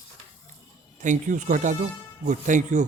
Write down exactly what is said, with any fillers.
Thank you, उसको हटा दो। Good, thank you.